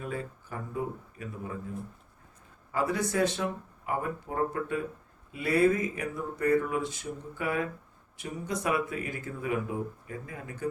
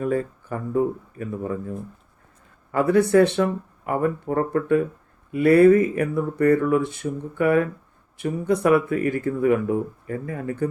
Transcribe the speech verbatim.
നിങ്ങളെ കണ്ടു എന്ന് പറഞ്ഞു. അതിനുശേഷം അവൻ പുറപ്പെട്ട് ലേവി എന്നു പേരുള്ളൊരു ചുങ്കക്കാരൻ ചുങ്കസ്ഥലത്ത് ഇരിക്കുന്നത് കണ്ടു. എന്നെ അനുഗമിച്ചു